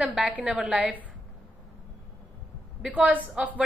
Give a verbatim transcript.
them back in our life because of what